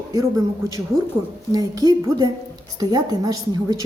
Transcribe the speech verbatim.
І робимо кучугурку, на якій буде стояти наш сніговичок.